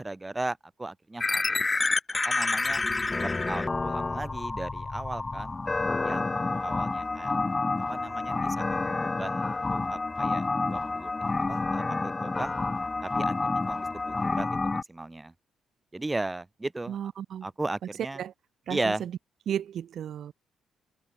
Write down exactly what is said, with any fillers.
gara-gara aku akhirnya harus, apa namanya, workout ulang lagi dari awal kan, yang aku awalnya kayak, apa namanya, bisa ngangkat beban full up kayak dua puluh ki apa, delapan puluh kilogram, tapi akhirnya cuma bisa dua puluh kilogram gitu maksimalnya. Jadi ya gitu, Oh, aku pasti akhirnya ada rasa iya. sedih gitu.